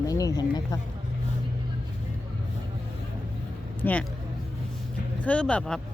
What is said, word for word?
ไม่นี่เห็นไหมคะเนี่ยคือแบบ